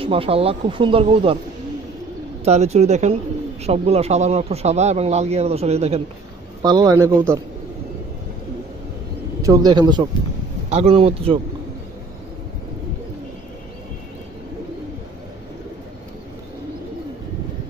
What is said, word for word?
মাশাআল্লাহ খুব সুন্দর কবুতর। চারে চুরি দেখেন সবগুলো সাদা অক্ষর সাদা এবং লাল গিয়ার দর্শক দেখেন পালা লাইনের কবুতর। চোখ দেখেন দর্শক আগুনের মতো চোখ।